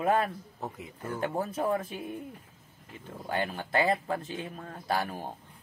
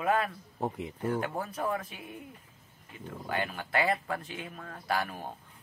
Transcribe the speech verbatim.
bulan. Oh gitu. Teh bonsor sih. Gitu. Aya ngetet pan sih mah tanu